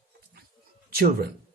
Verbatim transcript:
Children